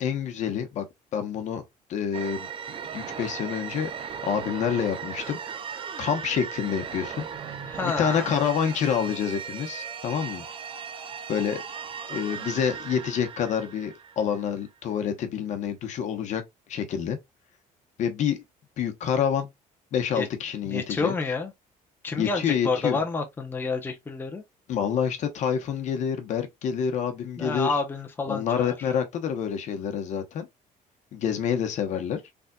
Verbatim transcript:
En güzeli bak, ben bunu eee, üç beş sene önce abimlerle yapmıştım. Kamp şeklinde yapıyorsun. Bir tane Ha. karavan kiralayacağız hepimiz. Tamam mı? Böyle e, bize yetecek kadar bir alanı, tuvaleti bilmem ne, duşu olacak şekilde. Ve bir büyük karavan beş Yet- altı kişinin Yetiyor mu yeteceği. ya? Kim Yetiyor gelecek bu arada? yetiyor. Var mı aklında gelecek birileri? Vallahi işte Tayfun gelir, Berk gelir, abim Ha, gelir. abin falan Onlar hep çağır. meraklıdır böyle şeylere zaten. Gezmeyi de severler.